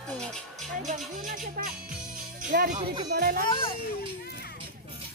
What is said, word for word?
Dari kiri ke boleh lah.